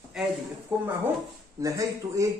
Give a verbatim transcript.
ادي الكم اهو نهايته ايه؟